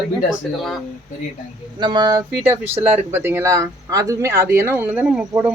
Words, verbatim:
நம்ம ஃபீட்டா ஃபிஷ் எல்லாம் இருக்கு பாத்தீங்களா, அதுவுமே அது என்ன ஒண்ணுதான் நம்ம போட